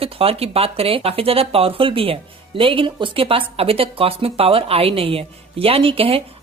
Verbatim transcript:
तो थॉर की बात करें काफी ज्यादा पावरफुल भी है, लेकिन उसके पास अभी तक कॉस्मिक पावर आई नहीं है, यानी कहे